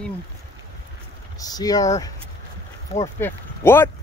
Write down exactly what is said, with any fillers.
C R four fifty. What?